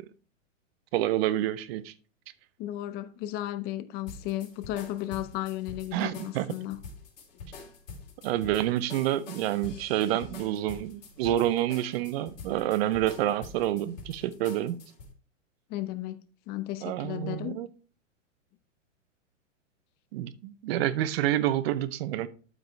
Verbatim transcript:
kolay olabiliyor şey için. Doğru. Güzel bir tavsiye. Bu tarafa biraz daha yönelebilirim aslında. Evet, benim için de yani şeyden uzun zorunluluğun dışında e, önemli referanslar oldu. Teşekkür ederim. Ne demek? Ben teşekkür ederim. Ee, gerekli süreyi doldurduk sanırım.